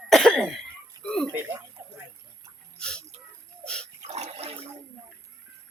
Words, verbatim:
ปิด